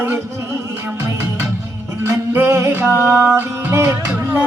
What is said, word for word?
അമ്മേ ഇന്നെന്റെ കാവിലെ